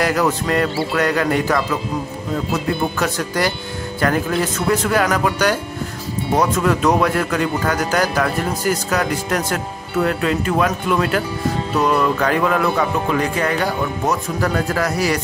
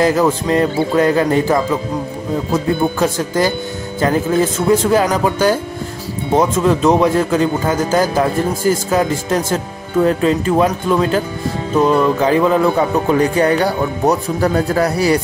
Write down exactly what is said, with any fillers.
रहेगा उसमें बुक रहेगा, नहीं तो आप लोग खुद भी बुक कर सकते हैं जाने के लिए। सुबह सुबह आना पड़ता है, बहुत सुबह दो बजे करीब उठा देता है। दार्जिलिंग से इसका डिस्टेंस है ट्वेंटी वन किलोमीटर। तो गाड़ी वाला लोग आप लोग को लेके आएगा और बहुत सुंदर नज़ारा है।